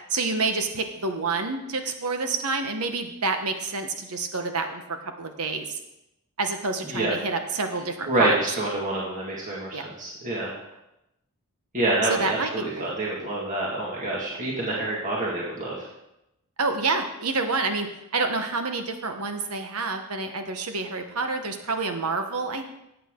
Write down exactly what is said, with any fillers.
So you may just pick the one to explore this time, and maybe that makes sense to just go to that one for a couple of days, as opposed to trying to Yeah. hit up several different Right, just parks. going to one of them, that makes way more Yeah. sense. Yeah. Yeah, So that'd be that might be absolutely fun. cool. They would love that. Oh my gosh. Even the Harry Potter they would love. Oh, yeah, either one. I mean, I don't know how many different ones they have, but I I there should be a Harry Potter, there's probably a Marvel, I